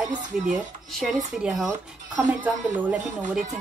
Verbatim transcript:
Like this video, share this video out, comment down below, let me know what you think